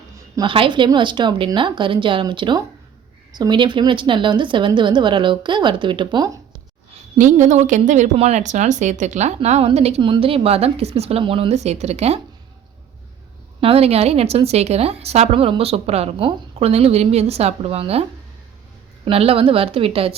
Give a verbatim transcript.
நம்ம ஹை ஃப்ளேமில் வச்சிட்டோம் அப்படின்னா கரிஞ்ச ஆரம்பிச்சிடும். ஸோ மீடியம் ஃப்ளேமில் வச்சு நல்லா வந்து செவந்து வந்து வர அளவுக்கு வறுத்து விட்டுப்போம். நீங்கள் வந்து உங்களுக்கு எந்த விருப்பமான நட்ஸ் வேணாலும் சேர்த்துக்கலாம். நான் வந்து இன்றைக்கி முந்திரி, பாதாம், கிஸ்மிஸ் பழம் மூணு வந்து சேர்த்துருக்கேன். நான் வந்து இன்றைக்கி நிறைய நட்ஸ் வந்து சேர்க்குறேன். சாப்பிடும்போது ரொம்ப சூப்பராக இருக்கும். குழந்தைங்களும் விரும்பி வந்து சாப்பிடுவாங்க. நல்லா வந்து வறுத்து விட்டாச்சு.